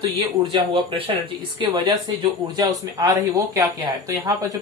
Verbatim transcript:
तो ये ऊर्जा हुआ प्रेशर एनर्जी। इसके वजह से जो ऊर्जा उसमें आ रही वो क्या क्या है, तो यहाँ पर जो